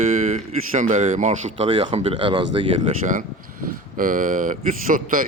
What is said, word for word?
üç nömrəli marşrutlara yaxın bir ərazidə yerləşən üç sotda